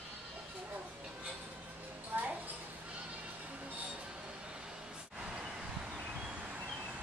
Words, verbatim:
What?